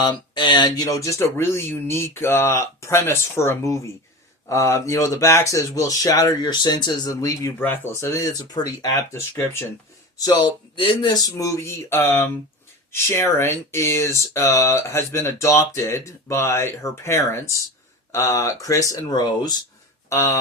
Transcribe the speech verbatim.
Um, and, you know, just a really unique uh, premise for a movie. Uh, you know, the back says, "will shatter your senses and leave you breathless." I think it's a pretty apt description. So, in this movie, um, Sharon is uh, has been adopted by her parents, uh, Chris and Rose. Uh,